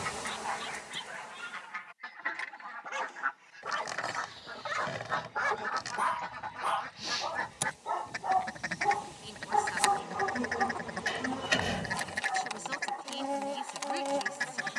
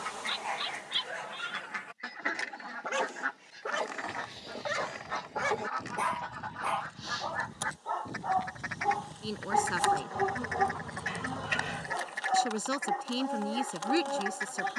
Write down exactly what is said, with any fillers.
Or suffering. Should result of pain from the use of root juice is